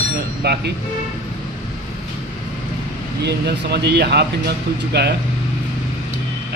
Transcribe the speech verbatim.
बाकी ये इंजन समझिए हाफ इंजन खुल चुका है।